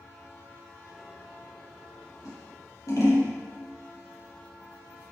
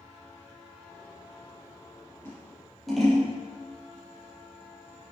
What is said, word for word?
(no speech)